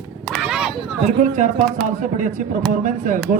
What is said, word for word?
बिल्कुल चार पाँच साल से बड़ी अच्छी परफॉर्मेंस है।